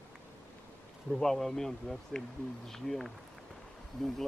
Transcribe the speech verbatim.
Provavelmente deve ser de, de gelo, de um glaciar.